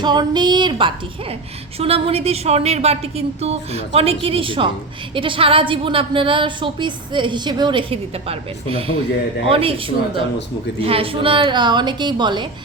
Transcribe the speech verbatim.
স্বর্ণের বাটি, হ্যাঁ সোনামণিদের স্বর্ণের বাটি কিন্তু অনেকেরই শখ। এটা সারা জীবন আপনারা শোপিস হিসেবেও রেখে দিতে পারবেন, অনেক সুন্দর। হ্যাঁ সোনার অনেকেই বলে